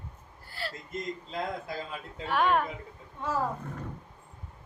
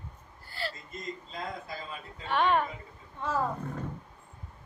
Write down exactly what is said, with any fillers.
ఆ